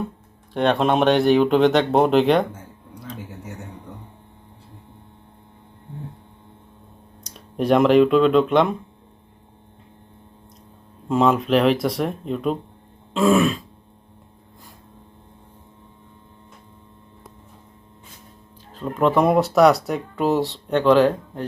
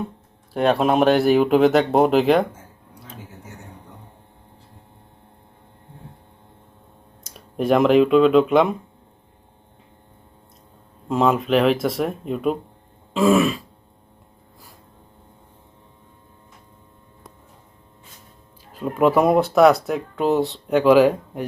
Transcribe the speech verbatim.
এখন আমরা এই যে ইউটিউবে দেখবো ঢুকে এই যে আমরা ইউটিউবে ঢুকলাম মাল প্লে হইতেছে ইউটিউব প্রথম অবস্থা আসতে একটু এ করে